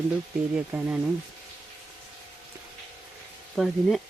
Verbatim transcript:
ഉപ്പേരി വെക്കാനാണ്. അപ്പോൾ അതിന്